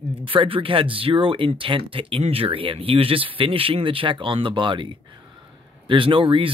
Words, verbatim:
Frederick had zero intent to injure him. He was just finishing the check on the body. There's no reason